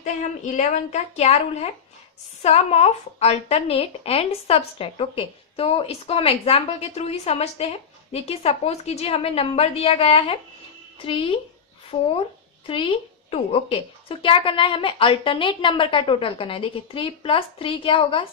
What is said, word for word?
देखते हैं हम इलेवन का क्या रूल है, सम of alternate and subtract. Okay, तो इसको हम एग्जाम्पल के थ्रू ही समझते हैं। देखिए, सपोज कीजिए हमें नंबर दिया गया है three four three to. Okay, सो क्या करना है, हमें अल्टरनेट नंबर का टोटल करना है। देखिए, थ्री प्लस थ्री क्या होगा,